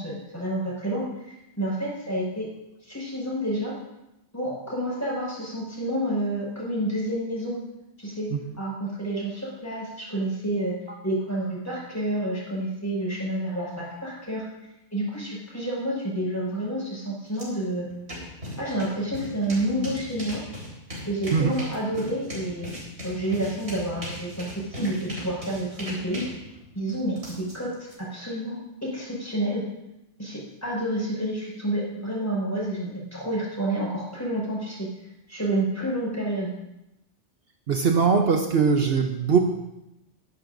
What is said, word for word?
ça demande pas très long, mais en fait, ça a été suffisant déjà pour commencer à avoir ce sentiment, heu, comme une deuxième maison, tu sais? Mmh. À rencontrer les gens sur place, je connaissais, heu, les coins de rue par cœur, heu, je connaissais le chemin vers la fac par cœur et du coup, sur plusieurs mois, tu développes vraiment ce sentiment de: «Ah, j'ai l'impression que c'est un nouveau chez moi» et j'ai Mmh mh. vraiment adoré et donc j'ai eu la chance d'avoir un chez un petit et de pouvoir faire des trucs du pays. Ils ont mais des cotes absolument exceptionnelles. J'ai adoré ce pays, je suis tombée vraiment amoureuse et j'aimerais trop y retourner encore plus longtemps, tu sais, sur une plus longue période. Mais c'est marrant parce que j'ai beau